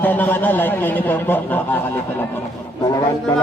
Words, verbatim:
Sa naman na, like yun po po, nakakalito lang po.